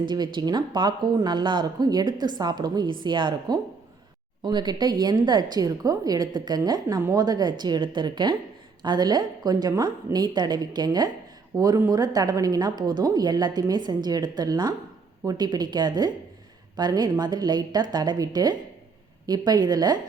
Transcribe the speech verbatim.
செஞ்சு வச்சிங்கன்னா பார்க்கவும் நல்லாயிருக்கும், எடுத்து சாப்பிடவும் ஈஸியாக இருக்கும். உங்கள்கிட்ட எந்த அச்சு இருக்கோ எடுத்துக்கங்க. நான் மோதக அச்சு எடுத்திருக்கேன். அதில் கொஞ்சமாக நெய் தடவிக்கங்க. ஒரு முறை தடவினீங்கன்னா போதும், எல்லாத்தையுமே செஞ்சு எடுத்துடலாம், ஒட்டி பிடிக்காது. பாருங்கள், இது மாதிரி லைட்டாக தடவிட்டு இப்போ இதில்